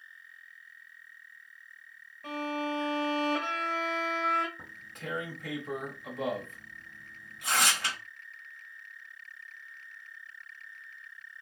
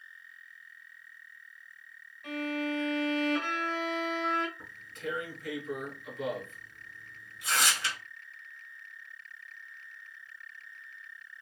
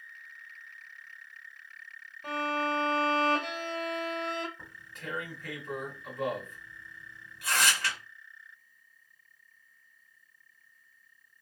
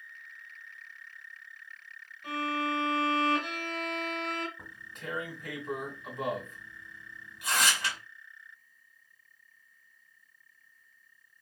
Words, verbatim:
Tearing paper above.